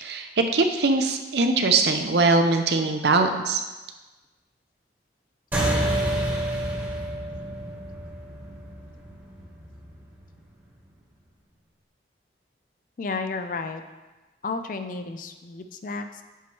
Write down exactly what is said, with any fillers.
It keeps things interesting while maintaining balance. Yeah, you're right. Alternating sweet snacks